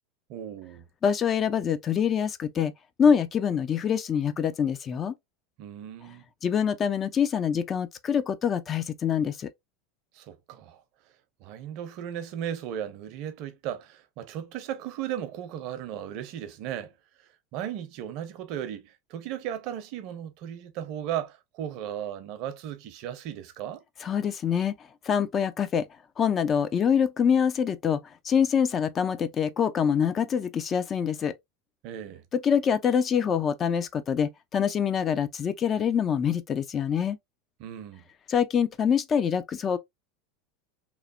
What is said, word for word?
おお。場所を選ばず取り入れやすくて、脳や気分のリフレッシュに役立つんですよ。うーん。自分のための小さな時間を作ることが大切なんです。そっか。マインドフルネス瞑想や塗り絵といった、まあ、ちょっとした工夫でも効果があるのは嬉しいですね。毎日同じことより、時々新しいものを取り入れた方が効果が長続きしやすいですか？そうですね。散歩やカフェ、本などいろいろ組み合わせると新鮮さが保てて効果も長続きしやすいんです。ええ。時々新しい方法を試すことで楽しみながら続けられるのもメリットですよね。うん。最近試したいリラックス法